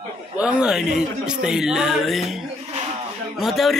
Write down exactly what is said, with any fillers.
Wah nggak ini style lah, weh. Mau tahu